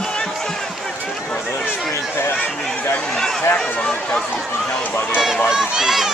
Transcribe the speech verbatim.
Well, those screen passes, you got him to tackle him because he's been held by the other wide receiver.